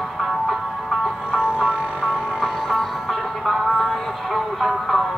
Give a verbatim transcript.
(no speech)